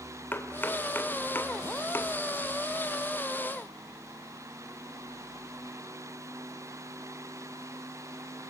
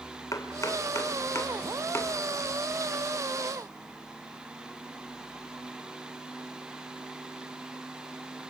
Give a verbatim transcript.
(no speech)